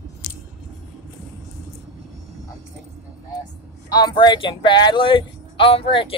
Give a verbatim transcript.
I'm breaking badly. I'm breaking.